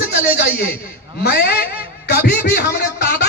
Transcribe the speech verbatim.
चले जाइए। मैं कभी भी हमने तादाद